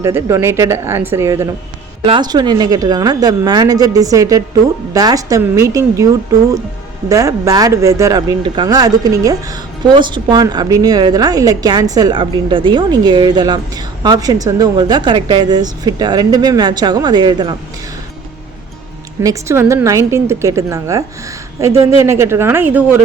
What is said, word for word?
Donated answer எழுதணும். Last one என்ன கேட்டிருக்காங்கன்னா, the manager decided to dash the meeting due to the bad weather அப்படின்னு இருக்காங்க. அதுக்கு நீங்கள் போஸ்ட்பான் அப்படின்னு எழுதலாம், இல்லை கேன்சல் அப்படின்றதையும் நீங்கள் எழுதலாம். ஆப்ஷன்ஸ் வந்து உங்களுக்கு தான் கரெக்டாக இது ஃபிட்டாக ரெண்டுமே மேட்ச் ஆகும், அதை எழுதலாம். நெக்ஸ்ட் வந்து நைன்டீன்த்து கேட்டிருந்தாங்க. இது வந்து என்ன கேட்டிருக்காங்கன்னா, இது ஒரு